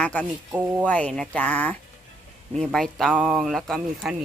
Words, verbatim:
ก็มีกล้วยนะจ๊ะมีใบตองแล้วก็มีข้าวเหนียว